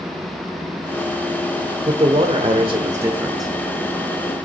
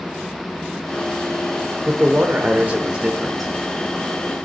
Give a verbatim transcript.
But the water items are different.